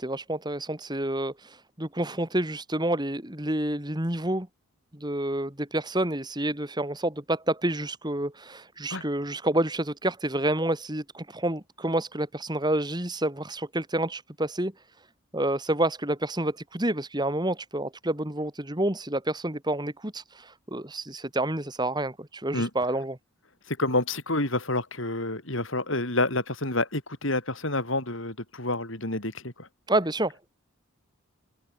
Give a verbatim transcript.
était vachement intéressante, c'est, heu, de confronter justement les les les niveaux de des personnes et essayer de faire en sorte de pas taper jusqu'au Ouais. jusque jusqu'en bas du château de cartes et vraiment essayer de comprendre comment est-ce que la personne réagit, savoir sur quel terrain tu peux passer, heu, savoir est-ce que la personne va t'écouter. Parce qu'il y a un moment, tu peux avoir toute la bonne volonté du monde, si la personne n'est pas en écoute, heu, c'est c'est terminé, ça sert à rien, quoi. Tu vas juste Mmh. pas aller dans le vent. C'est comme en psycho, il va falloir que il va falloir, heu, la la personne va écouter la personne avant de de pouvoir lui donner des clés, quoi. Ouais, bien sûr.